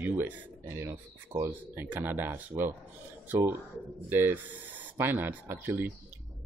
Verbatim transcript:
U S and then of, of course in Canada as well. So the spinach actually